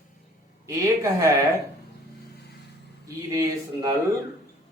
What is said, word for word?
एक है इरेशनल